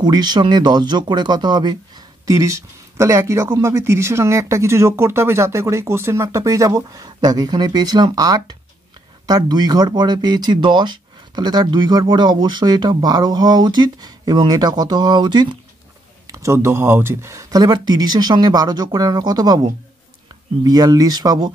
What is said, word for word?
কুড়ির সঙ্গে দশ যোগ করে কত হবে তিরিশ। তাহলে একই রকমভাবে তিরিশের সঙ্গে একটা কিছু যোগ করতে হবে যাতে করে এই কোশ্চেন মার্কটা পেয়ে যাব। দেখ এখানে পেয়েছিলাম আট, তার দুই ঘর পরে পেয়েছি দশ, তাহলে তার দুই ঘর পরে অবশ্যই এটা বারো হওয়া উচিত এবং এটা কত হওয়া উচিত চোদ্দো হওয়া উচিত। তাহলে এবার তিরিশের সঙ্গে বারো যোগ করে আমরা কত পাবো বিয়াল্লিশ পাবো।